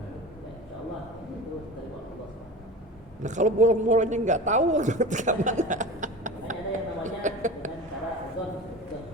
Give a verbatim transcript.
Ya, insya Allah ini boleh terima Allah. Nah kalau bolong-bolongnya nggak tahu, nggak mana?